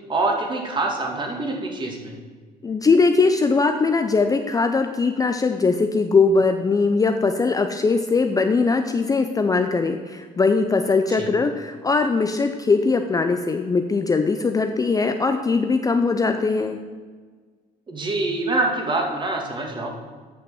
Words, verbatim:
और क्या कोई खास सावधानी भी रखनी चाहिए इसमें? जी देखिए, शुरुआत में ना जैविक खाद और कीटनाशक जैसे कि गोबर, नीम या फसल अवशेष से बनी ना चीजें इस्तेमाल करें। वहीं फसल जी। चक्र और मिश्रित खेती अपनाने से मिट्टी जल्दी सुधरती है और कीट भी कम हो जाते हैं। जी, मैं आपकी बात को ना समझ रहा हूँ।